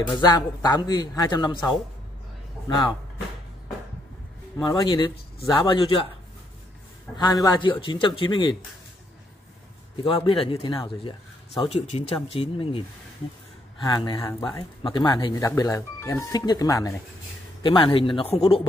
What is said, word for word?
Và RAM cũng tám gi ga hai trăm năm mươi sáu. Nào. Mà bác nhìn đến giá bao nhiêu chưa ạ? hai mươi ba triệu chín trăm chín mươi nghìn. Thì các bác biết là như thế nào rồi chị ạ. sáu triệu chín trăm chín mươi nghìn. Hàng này hàng bãi. Mà cái màn hình này, đặc biệt là em thích nhất cái màn này này. Cái màn hình nó không có độ